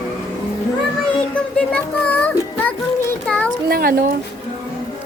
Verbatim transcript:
Mama, hikaw din ako. Bagong hikaw. Nang ano?